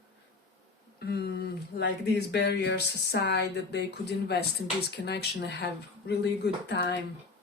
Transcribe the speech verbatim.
um, like these barriers aside, that they could invest in this connection and have really good time